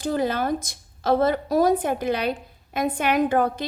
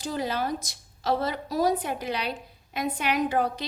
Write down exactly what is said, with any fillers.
to launch our own satellite and send rockets